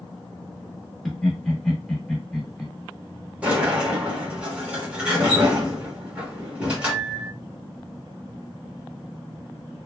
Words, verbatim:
(no speech)